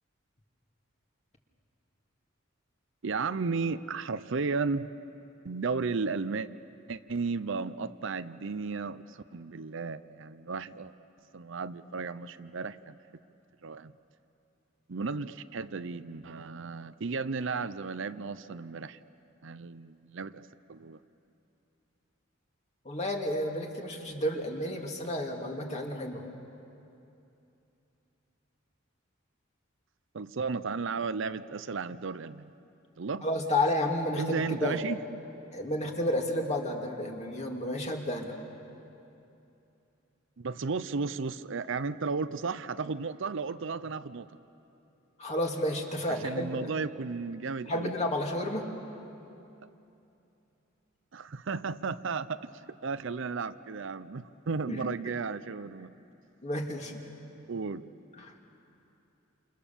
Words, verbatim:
يا عمي حرفيا الدوري الألماني بقى مقطع الدنيا أقسم بالله. يعني الواحد أصلا وقاعد بيتفرج على الماتش امبارح كان حتة روقان. بمناسبة الحتة دي ما تيجي يا ابني نلعب زي ما لعبنا أصلا امبارح؟ يعني لعبة استغفار. والله يعني آه، بقالي كتير ما شفتش الدوري الالماني، بس انا معلوماتي عنه حلوه. خلصانة، تعالى نلعب لعبة أسئلة عن الدوري الألماني. يلا خلاص تعالى يا عم، ما نختبر ابدأ أنت كده. ماشي. ما نختبر اسئله بعض عن الدوري الالماني. يلا ماشي، هبدا انا. بس بص بص بص، يعني أنت لو قلت صح هتاخد نقطة، لو قلت غلط أنا هاخد نقطة. خلاص ماشي، اتفقنا. عشان حابب الموضوع يكون جامد حابب قوي. نلعب على شاورما. آه، خلينا نلعب كده يا عم. المرة الجاية على شاورما. ماشي. قول.